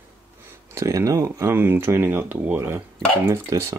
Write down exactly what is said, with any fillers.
So yeah, now I'm draining out the water. You can lift this